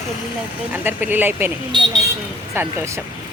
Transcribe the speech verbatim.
అందరు పెళ్ళిళ్ళు అయిపోయినాయి. సంతోషం.